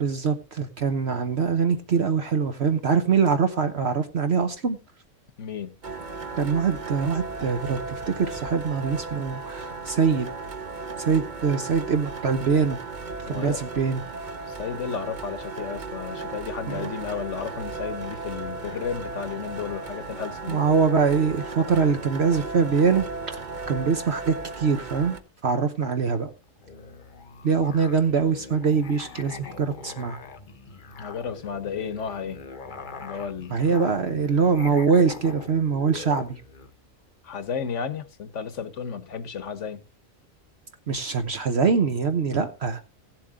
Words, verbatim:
بالظبط، كان عندها اغاني كتير قوي حلوه، فاهم؟ انت عارف مين اللي عرف عرفنا عليها اصلا؟ مين؟ كان واحد واحد لو تفتكر صاحبنا اللي اسمه سيد سيد سيد ابن بتاع البيانو، كان اه بيعزف بيانو. سيد إيه اللي اعرفه على شفيقة اصلا؟ شفيقة دي حد قديم اوي، اللي اعرفه ان سيد دي في ال- في الراب بتاع اليومين دول والحاجات الهلس دي. ما هو بقى ايه الفتره اللي كان بيعزف فيها بيانو، كان بيسمع حاجات كتير، فاهم؟ فعرفنا عليها بقى. ليها اغنيه جامده قوي اسمها جاي بيشكي، لازم تجرب تسمعها. هجرب اسمع، ده ايه نوعها ايه؟ اللي هو ما هي بقى اللي هو موال كده، فاهم؟ موال شعبي. الحزين يعني؟ اصل انت لسه بتقول ما بتحبش الحزين. مش مش حزيني يا ابني، لا.